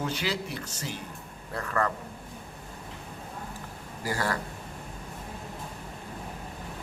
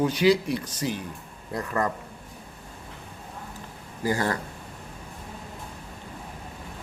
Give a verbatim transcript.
ซูชิอีกสี่นะครับนี่ฮะ